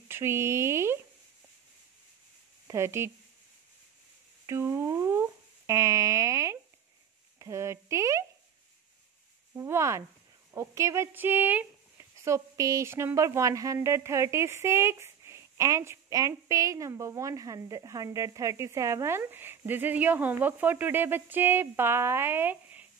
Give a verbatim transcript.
three, thirty-two, and thirty-one. Okay बच्चे, so page number one hundred thirty-six and and page number one hundred thirty-seven. This is your homework for today बच्चे. Bye.